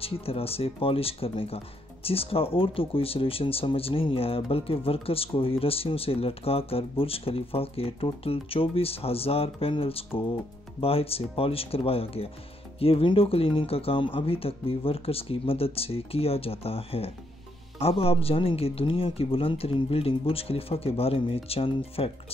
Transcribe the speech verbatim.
अच्छी तरह से पॉलिश करने का, जिसका और तो कोई सलूशन समझ नहीं आया, बल्कि वर्कर्स को ही रस्सियों से लटका कर बुर्ज खलीफा के टोटल चौबीस हज़ार पैनल्स को बाहर से पॉलिश करवाया गया। ये विंडो क्लीनिंग का काम अभी तक भी वर्कर्स की मदद से किया जाता है। अब आप जानेंगे दुनिया की बुलंद तरीन बिल्डिंग बुर्ज खलीफा के बारे में चंद फैक्ट्स।